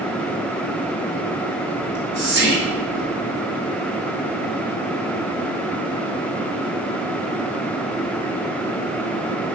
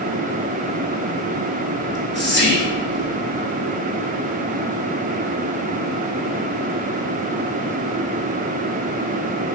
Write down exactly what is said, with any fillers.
C.